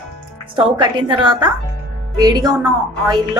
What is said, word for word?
stove కట్టిన తర్వాత వేడిగా ఉన్న ఆయిల్లో